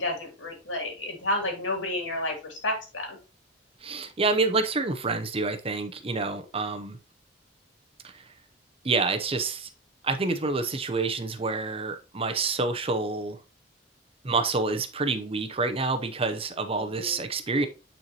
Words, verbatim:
doesn't re- like it sounds like nobody in your life respects them. Yeah, I mean, like certain friends do, I think, you know, um yeah, it's just I think it's one of those situations where my social muscle is pretty weak right now because of all this Mm. experience